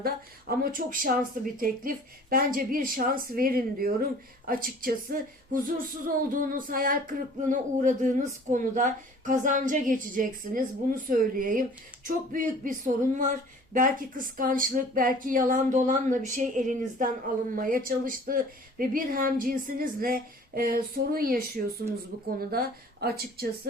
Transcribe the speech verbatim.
Ama çok şanslı bir teklif. Bence bir şans verin diyorum açıkçası. Huzursuz olduğunuz, hayal kırıklığına uğradığınız konuda kazanca geçeceksiniz. Bunu söyleyeyim. Çok büyük bir sorun var. Belki kıskançlık, belki yalan dolanla bir şey elinizden alınmaya çalıştı ve bir hemcinsinizle e, sorun yaşıyorsunuz bu konuda açıkçası.